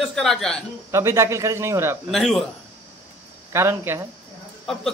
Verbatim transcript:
करा के आए, तभी दाखिल खारिज नहीं हो रहा, नहीं हो रहा, कारण क्या है? अब तो